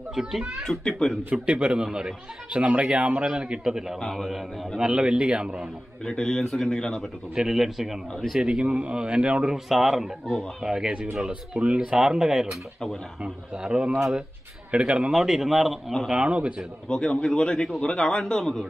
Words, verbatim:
ചുട്ടി ചുട്ടിപ്പരുന്ന് ചുട്ടിപ്പരുന്ന് എന്ന് പറയും. പക്ഷെ നമ്മുടെ ക്യാമറയിൽ എനിക്ക് കിട്ടത്തില്ല. നല്ല വലിയ ക്യാമറ ആണ്. ടെലി ലെൻസ് ഒക്കെ ഉണ്ടെങ്കിലാണ് പറ്റത്തുള്ളൂ. ടെലി ലെൻസ് ഒക്കെ ഉണ്ട്. അത് ശരിക്കും എന്റെ അവിടെ ഒരു സാറുണ്ട് കെ സി ബിയിലുള്ള പുള്ളി സാറിന്റെ കയ്യിലുണ്ട്. സാറ് വന്നാൽ അത് എടുക്കണം. നന്നായിട്ട് ഇരുന്നായിരുന്നു. നമ്മൾ കാണുകയൊക്കെ ചെയ്തു. ഓക്കെ, നമുക്ക് ഇതുപോലെ കുറെ കാണാനുണ്ട് നമുക്ക്.